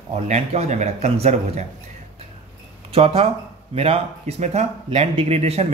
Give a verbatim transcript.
और लैंड क्या हो जाए मेरा कंजर्व हो जाए। चौथा मेरा किसमें था, लैंड डिग्रेडेशन